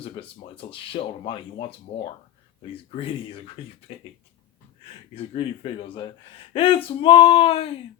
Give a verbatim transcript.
a bit small. It's a shitload of money. He wants more. But he's greedy. He's a greedy pig. He's a greedy pig. That was that. It's mine!